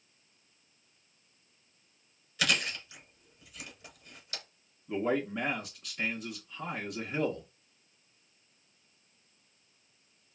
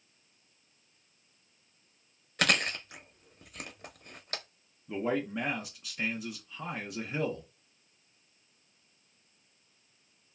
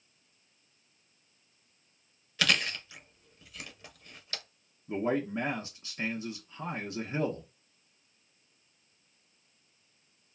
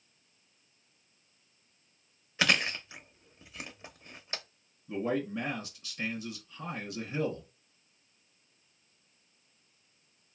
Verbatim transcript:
The white mast stands as high as a hill.